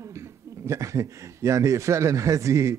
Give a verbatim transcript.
يعني فعلا هذه